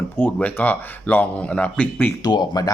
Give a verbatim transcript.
พูดไว้ก็ลองนะปลีกๆตัวออกมาได้